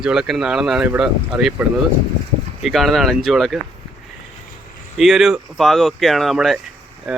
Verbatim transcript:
അഞ്ചുവിളക്കിന് നാളെന്നാണ് ഇവിടെ അറിയപ്പെടുന്നത്. ഈ കാണുന്നതാണ് അഞ്ചുവിളക്ക്. ഈ ഒരു ഭാഗമൊക്കെയാണ് നമ്മുടെ